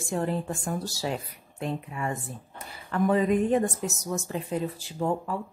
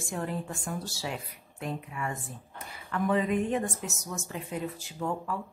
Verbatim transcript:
Essa é a orientação do chefe. Tem crase. A maioria das pessoas prefere o futebol ao